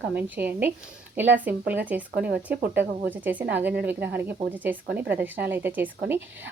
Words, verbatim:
Comment చేయండి. ఇలా సింపుల్గా చేసుకొని వచ్చి పుట్టకు పూజ చేసి నాగేంద్రుడి విగ్రహానికి పూజ చేసుకొని ప్రదక్షిణాలు అయితే చేసుకొని